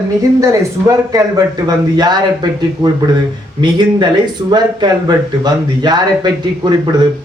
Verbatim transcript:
மிகுந்தலை சுவர் கல்வெட்டு வந்து யாரை பற்றி குறிப்பிடுது? மிகுந்தலை சுவர் கல்வெட்டு வந்து யாரை பற்றி குறிப்பிடுது?